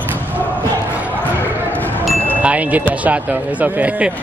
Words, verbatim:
I didn't get that shot though. It's okay. Yeah.